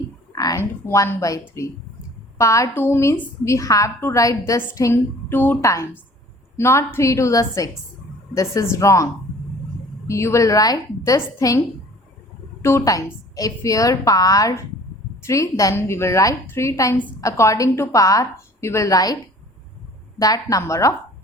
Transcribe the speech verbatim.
and one by three. Power two means we have to write this thing two times, not three to the six. This is wrong. You will write this thing two times. If here power three, then we will write three times. According to power, we will write that number of